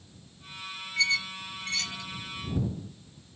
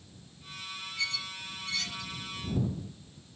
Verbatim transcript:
(no speech)